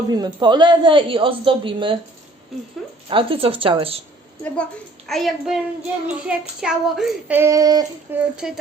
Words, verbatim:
Zrobimy polewę i ozdobimy. Mhm. A ty co chciałeś? No bo, a jak będzie mi się chciało yy, yy, czytać